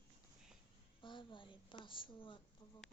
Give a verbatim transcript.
Bye bye, password.